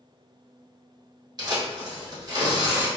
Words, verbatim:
(no speech)